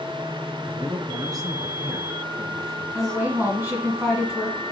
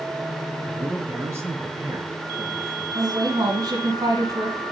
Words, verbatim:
We're not announcing it here, obviously. Oh, wait, Mom, we should confide it to her.